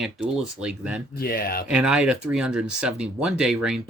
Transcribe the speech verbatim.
Duelist League then. Yeah. And I had a three hundred seventy-one day reign,